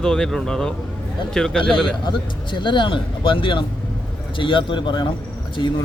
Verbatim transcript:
തോന്നിയിട്ടുണ്ടോ അതോ ചെറുക്കൻ ചിലർ അത് ചിലരാണ്. അപ്പോൾ എന്ത് ചെയ്യണം? ചെയ്യാത്തവർ പറയണം, ചെയ്യുന്നവർ